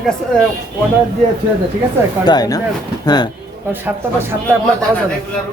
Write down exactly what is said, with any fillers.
Order দিয়ে ঠিক আছে তাই না? হ্যাঁ, সাতটা সাতটা আপনার পাওয়া যাবে।